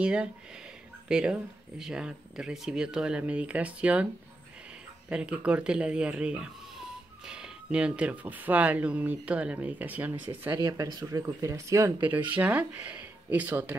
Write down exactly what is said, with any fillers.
pero ya recibió toda la medicación para que corte la diarrea. Neoenterofosfalum y toda la medicación necesaria para su recuperación, pero ya es otra.